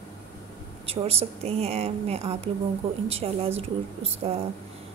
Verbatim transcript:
छोड़ सकते हैं। मैं आप लोगों को इंशाल्लाह ज़रूर उसका